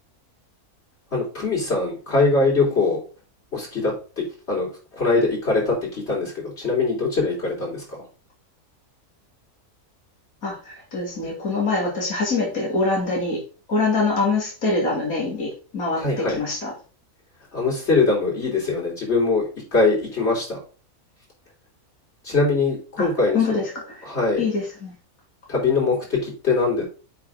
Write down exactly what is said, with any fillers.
あの、久美さん、海外旅行お好きだって、あの、この間行かれたって聞いたんですけど、ちなみにどちら行かれたんですか？あ、えっとですね、この前私初めてオランダに、オランダのアムステルダムメインに回ってはいはい。きました。アムステルダムいいですよね。自分も一回行きました。ちなみに今あ、回のその、本当ですか。はい、いいですね。旅の目的って何で